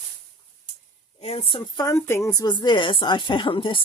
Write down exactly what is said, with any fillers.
And some fun things was this. I found this